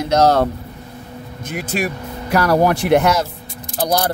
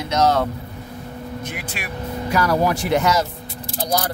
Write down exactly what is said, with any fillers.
And um, YouTube kind of wants you to have a lot of